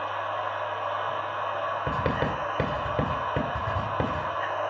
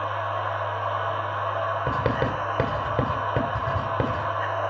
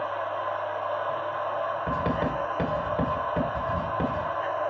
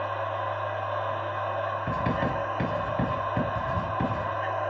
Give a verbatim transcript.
(no speech)